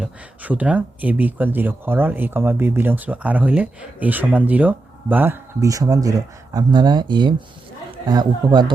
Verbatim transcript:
সুতরাং A B equal zero for all A comma B belongs to আর হইলে এ সমান zero বা বি সমান জিরো। আপনারা এ উপপাদ্য